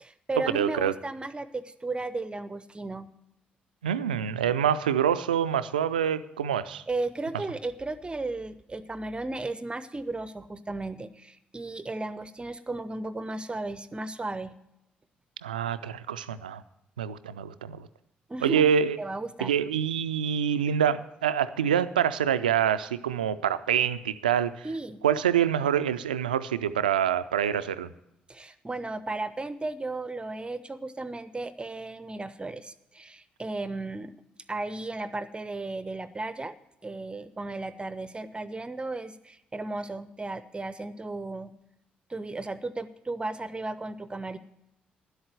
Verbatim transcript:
pero a ¿Tú mí crees me que gusta más la textura del langostino. mm, es más fibroso, más suave? ¿Cómo es? Eh, creo que, Más o el, menos. eh, creo que el, el camarón es más fibroso justamente y el langostino es como que un poco más suave, es más suave. Ah, qué rico suena. Me gusta, me gusta, me gusta. Te va a Oye, gustar. oye, y Linda, a- actividades para hacer allá, así como parapente y tal. Sí. ¿Cuál sería el mejor, el, el mejor sitio para, para ir a hacerlo? Bueno, parapente yo lo he hecho justamente en Miraflores. Em, ahí en la parte de, de la playa, eh, con el atardecer cayendo, es hermoso. Te, ha- te hacen tu, tu, vi- o sea, tú, te, tú vas arriba con tu camarita